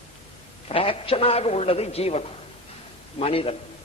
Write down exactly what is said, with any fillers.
பிராக்ஷனாக உள்ளது ஜீவன், மனிதன்.